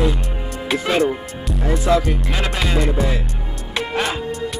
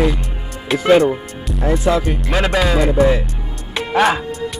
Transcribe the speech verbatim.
It's federal. I ain't talking. Money bag. Money bag. Ah.